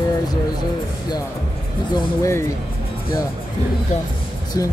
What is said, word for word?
Zor zor zor. Yeah, he's on the way. Yeah, come soon.